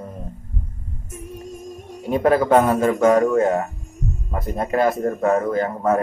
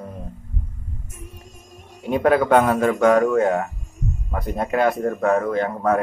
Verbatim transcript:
Ini perkembangan terbaru ya, maksudnya kreasi terbaru yang kemarin